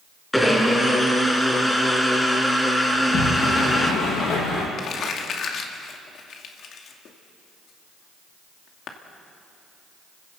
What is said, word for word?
(no speech)